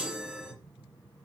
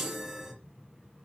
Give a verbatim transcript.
(no speech)